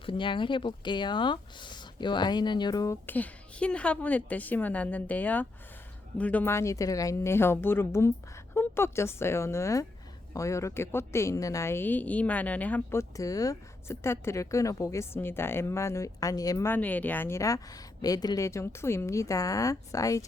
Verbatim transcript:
분양을 해볼게요. 요 아이는 요렇게 흰 화분에 때 심어놨는데요. 물도 많이 들어가 있네요. 물을 문, 흠뻑 줬어요 오늘. 어, 요렇게 꽃대 있는 아이 이만 원에 한 포트 스타트를 끊어 보겠습니다. 엠마누, 아니 엠마누엘이 아니라 메들레종 이입니다. 사이즈